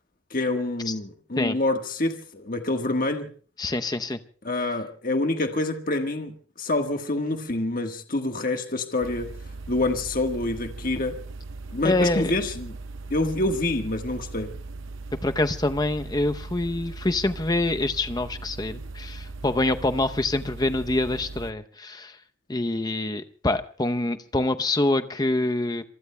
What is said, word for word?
que é um, um Sim, Lord Sith, aquele vermelho. sim, sim, sim. Uh, é a única coisa que para mim salva o filme no fim, mas tudo o resto da história do Han Solo e da Kira. Mas, mas como É, vês, eu, eu vi, mas não gostei. eu por acaso também, eu fui, fui sempre ver estes novos que saíram. Para o bem ou para o mal, fui sempre ver no dia da estreia. E pá, para, um- para uma pessoa que